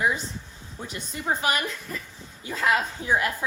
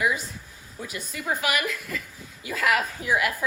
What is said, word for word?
which is super fun. You have your effort